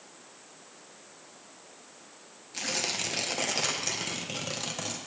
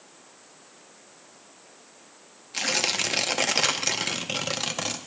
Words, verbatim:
(no speech)